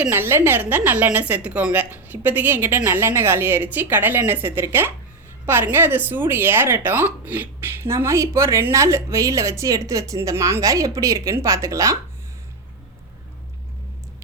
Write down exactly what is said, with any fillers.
நல்லெண்ணெய் இருந்தால் நல்லெண்ணெய் சேர்த்துக்கோங்க. இப்போதைக்கு என்கிட்ட நல்லெண்ணெய் காலியாகிடுச்சு, கடலெண்ணெய் சேர்த்துருக்கேன். பாருங்கள், அது சூடு ஏறட்டும். நம்ம இப்போ ரெண்டு நாள் வெயிலில் வச்சு எடுத்து வச்சுருந்த மாங்காய் எப்படி இருக்குதுன்னு பார்த்துக்கலாம்.